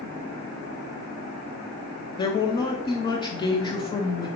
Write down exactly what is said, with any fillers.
There will not be much danger from